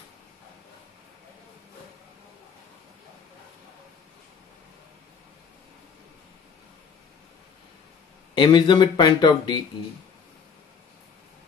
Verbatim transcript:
M is the midpoint of D E.